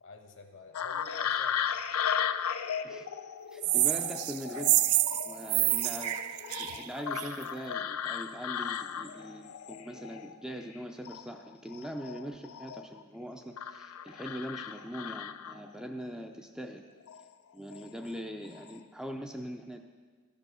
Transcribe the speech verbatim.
عايز اسافر البلد تحسن من غير اللي عايز يسافر ده يتعلم يكون مثلا جاهز ان هو يسافر صح، لكن لا ما يغامرش في حياته عشان هو اصلا الحلم ده مش مضمون. يعني بلدنا تستاهل يعني قبل يعني حاول مثلا ان احنا